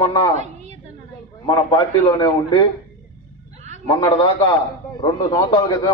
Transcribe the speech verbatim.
మొన్న మన పార్టీలోనే ఉండి మొన్నటిదాకా రెండు సంవత్సరాల క్రితం